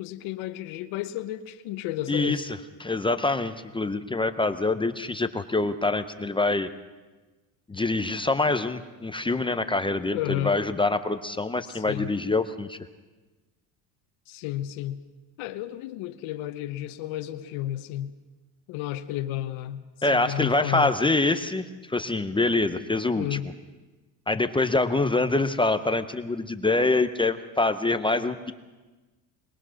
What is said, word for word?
Inclusive, quem vai dirigir vai ser o David Fincher dessa vez. Isso, exatamente. Inclusive, quem vai fazer é o David Fincher, porque o Tarantino ele vai dirigir só mais um, um filme, né, na carreira dele, então ele vai ajudar na produção, mas quem vai Sim, dirigir é o Fincher. sim, sim. É, eu duvido muito que ele vai dirigir só mais um filme, assim. Eu não acho que ele vai É, acho que ele vai simultaneamente. fazer esse, tipo assim, beleza, fez o último. Hum, Aí depois de alguns anos eles falam, Tarantino muda de ideia e quer fazer mais um filme.